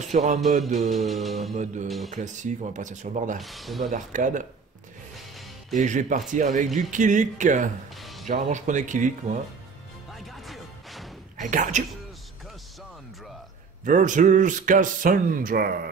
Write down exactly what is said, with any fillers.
sur un mode, euh, un mode euh, classique, on va partir sur le mode, le mode arcade. Et je vais partir avec du Kilik. Généralement je prenais Kilik moi. I got you. Versus Cassandra.